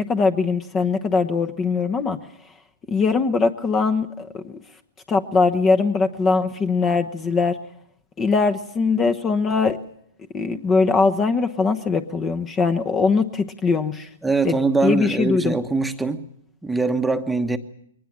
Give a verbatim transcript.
ne kadar bilimsel, ne kadar doğru bilmiyorum ama yarım bırakılan e, kitaplar, yarım bırakılan filmler, diziler ilerisinde sonra e, böyle Alzheimer'a falan sebep oluyormuş. Yani onu tetikliyormuş Evet, de- onu ben diye bir şey öyle bir şey duydum. okumuştum. Yarım bırakmayın diye.